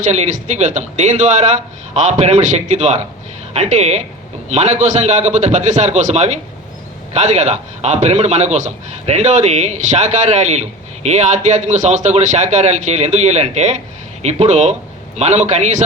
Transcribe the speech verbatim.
లేని స్థితికి వెళ్తాం. దేని ద్వారా? ఆ పిరమిడ్ శక్తి ద్వారా. అంటే మన కోసం కాకపోతే పత్రిసారి కోసం అవి కాదు కదా, ఆ పిరమిడ్ మన కోసం. రెండవది శాకాహార ర్యాలీలు. ఏ ఆధ్యాత్మిక సంస్థ కూడా శాకాహార ర్యాలీ చేయలేదు. ఎందుకు చేయాలంటే ఇప్పుడు మనము కనీసం